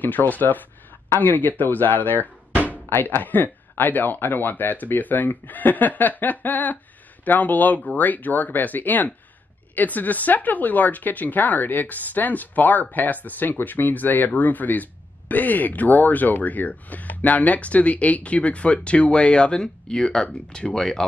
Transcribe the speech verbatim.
control stuff, I'm gonna get those out of there. I, I, I don't I don't want that to be a thing. Down below, great drawer capacity, and it's a deceptively large kitchen counter. It extends far past the sink, which means they had room for these big drawers over here. Now, next to the eight cubic foot two-way oven, you uh, two-way oven.